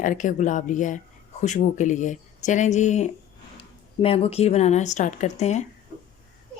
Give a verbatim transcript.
हल्के गुलाब लिया है खुशबू के लिए। चलें जी, मैंगो खीर बनाना स्टार्ट करते हैं।